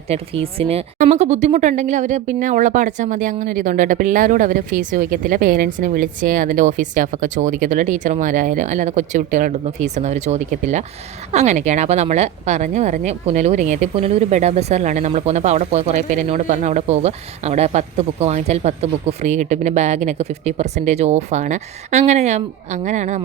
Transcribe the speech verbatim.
ഫീസിന് നമുക്ക് ബുദ്ധിമുട്ടുണ്ടെങ്കിൽ അവർ പിന്നെ ഉള്ളപ്പോൾ അടച്ചാൽ മതി, അങ്ങനെ ഒരു ഇതുണ്ട് കേട്ടോ. പിള്ളേരോട് അവർ ഫീസ് ചോദിക്കത്തില്ല, പേരൻസിനെ വിളിച്ച് അതിൻ്റെ ഓഫീസ് സ്റ്റാഫൊക്കെ ചോദിക്കത്തുള്ളൂ, ടീച്ചർമാരായാലും അല്ലാതെ കൊച്ചു കുട്ടികളോടൊന്നും ഫീസൊന്നും അവർ ചോദിക്കത്തില്ല. അങ്ങനെയൊക്കെയാണ്. അപ്പോൾ നമ്മൾ പറഞ്ഞ് പറഞ്ഞ് പുനലൂർ ഇങ്ങെത്തി. പുനലൂർ ബെഡ ബസാറിലാണ് നമ്മൾ പോകുന്നത്. അപ്പോൾ അവിടെ പോയി കുറേ പേര് എന്നോട് പറഞ്ഞു അവിടെ പോകുക, അവിടെ പത്ത് ബുക്ക് വാങ്ങിച്ചാൽ പത്ത് ബുക്ക് ഫ്രീ കിട്ടും, പിന്നെ ബാഗിനൊക്കെ ഫിഫ്റ്റി പെർസെൻറ്റേജ് ഓഫാണ്. അങ്ങനെ ഞാൻ അങ്ങനെയാണ് നമ്മൾ